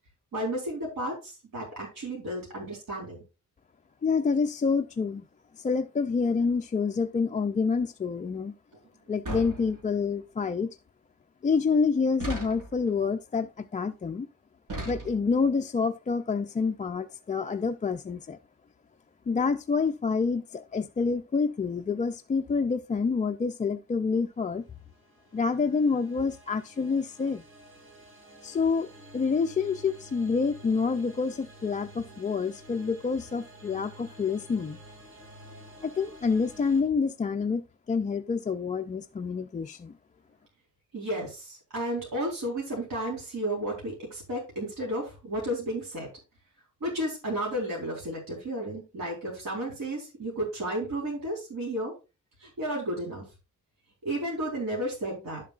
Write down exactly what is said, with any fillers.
while missing the parts that actually build understanding. Yeah, that is so true. Selective hearing shows up in arguments too, you know. Like when people fight, each only hears the hurtful words that attack them, but ignore the softer, concerned parts the other person said. That's why fights escalate quickly because people defend what they selectively heard rather than what was actually said. So, relationships break not because of lack of voice but because of lack of listening. I think understanding this dynamic can help us avoid miscommunication. Yes, and also we sometimes hear what we expect instead of what is being said, which is another level of selective hearing. Like if someone says, you could try improving this, we hear, you're not good enough, even though they never said that.